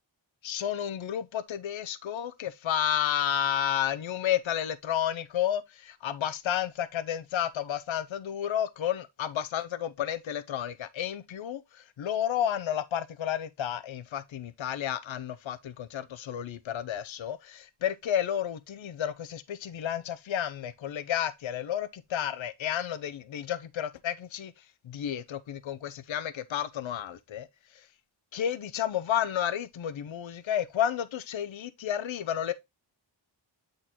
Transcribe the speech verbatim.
Sono un gruppo tedesco che fa new metal elettronico abbastanza cadenzato, abbastanza duro, con abbastanza componente elettronica. E in più loro hanno la particolarità, e infatti in Italia hanno fatto il concerto solo lì per adesso, perché loro utilizzano queste specie di lanciafiamme collegati alle loro chitarre e hanno dei, dei giochi pirotecnici dietro, quindi con queste fiamme che partono alte che diciamo vanno a ritmo di musica, e quando tu sei lì ti arrivano le